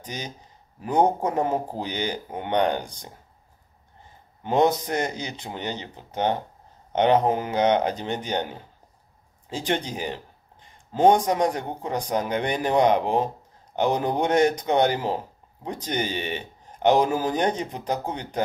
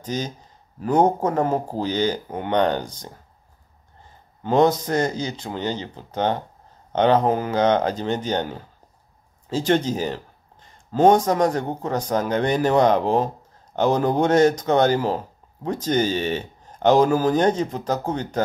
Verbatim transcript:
ati nuko namukuye mu mazi. Mose yica umunyegiputa arahunga ajya Mediyani. Icyo gihe Mose amaze gukura asanga bene wabo, abona uburetwa barimo. Bukeye abona umunyegiputa akubita